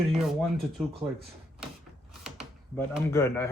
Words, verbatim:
Here, one to two clicks, but I'm good. I